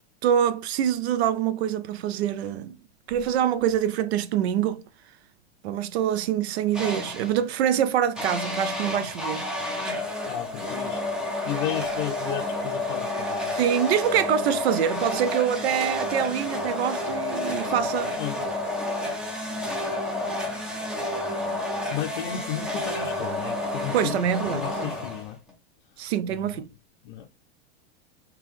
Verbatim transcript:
Tô, preciso de, de alguma coisa para fazer. eh, Queria fazer alguma coisa diferente neste domingo, pá, mas estou assim sem ideias. Eu vou ter preferência fora de casa, que acho que não vai chover. Ah, ok, ok. Ideias para projetos para fazer fora de casa. Sim, diz-me o que é que gostas de fazer. Pode ser que eu até, até alinhe, até gosto e faça. Sim, mas tem muito que ficar na escola, né? Porque uma Pois também é coisa é verdade. uma coisa assim, não é? Sim, tenho uma filha. Não é?